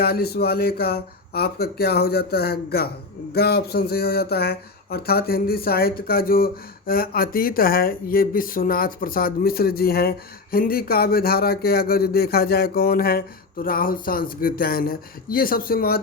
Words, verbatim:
बयालीस वाले का आपका क्या हो जाता है, गा गा ऑप्शन सही हो जाता है। अर्थात हिंदी साहित्य का जो अतीत है ये विश्वनाथ प्रसाद मिश्र जी हैं। हिंदी काव्य धारा के अगर देखा जाए कौन है तो राहुल सांस्कृत्यायन है। ये सबसे महत्व